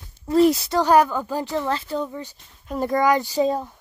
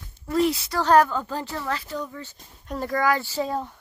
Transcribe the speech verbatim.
we still have a bunch of leftovers from the garage sale.